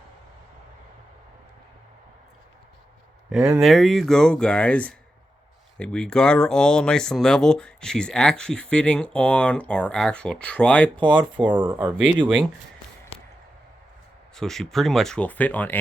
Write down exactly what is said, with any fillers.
And there you go, guys. We got her all nice and level. She's actually fitting on our actual tripod for our videoing. So she pretty much will fit on